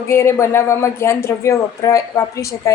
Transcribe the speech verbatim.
વગેરે બનાવવામાં જ્ઞાન દ્રવ્ય વપરાય વાપરી શકાય